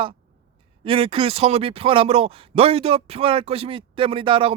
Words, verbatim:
이는 그 성읍이 평안함으로 너희도 평안할 것이기 때문이다 라고